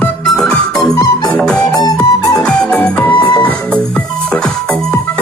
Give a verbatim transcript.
(no speech)